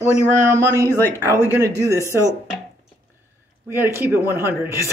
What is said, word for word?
when you run out of money, he's like, how are we going to do this? So we got to keep it one hundred because